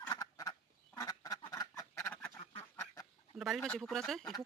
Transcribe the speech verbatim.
বাড়ির পাশে পুকুর আছে, এই